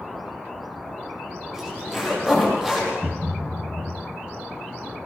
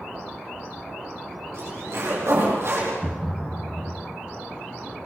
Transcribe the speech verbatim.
(no speech)